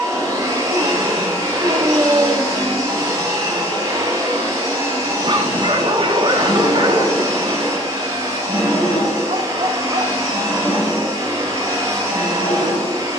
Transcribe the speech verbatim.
(no speech)